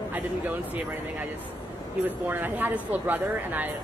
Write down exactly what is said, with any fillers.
I didn't go and see him or anything. I just, he was born and I had his full brother and I